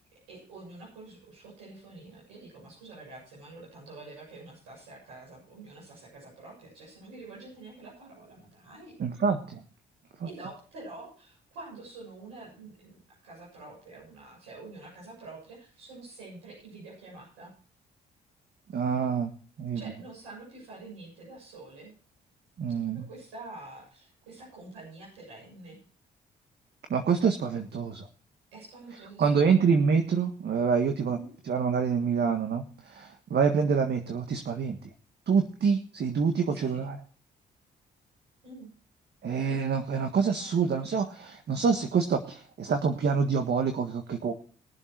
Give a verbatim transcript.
E ognuna col s suo telefonino. Io dico: "Ma scusa ragazze, ma allora tanto valeva che una stasse a casa ognuna stasse a casa propria, cioè se non vi rivolgete neanche la parola, ma dai". Infatti, E infatti. no, però quando sono una mhmm, a casa propria, una cioè ognuna a casa propria, sono sempre in videochiamata. Ah, vedi. Cioè non sanno più fare niente da sole. C'è proprio Mm. questa questa compagnia perenne. Ma questo è spaventoso. È Quando spaventoso. entri in metro, eh, io ti, va- ti vado magari nel Milano, no? Vai a prendere la metro, ti spaventi. Tutti seduti col Sì. cellulare. Mh. È una, è una cosa assurda, non so, non so se questo è stato un piano diabolico che, che